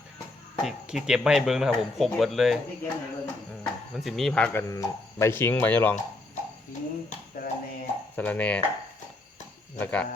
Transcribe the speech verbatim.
ที่เก็บมาให้เบิ้งนะครับผมครบหมดเลยมันสิมีพักกันใบคิงใบยะลองสะระแหน่สะระแหน่แล้วก็